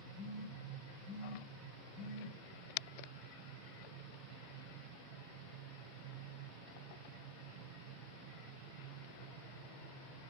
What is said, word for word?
(no speech)